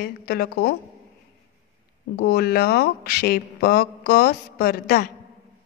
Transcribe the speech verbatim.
तो लखो गोलक्षेपक स्पर्धा।